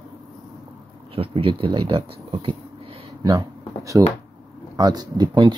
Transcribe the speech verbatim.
it was projected like that. Okay, now so at the point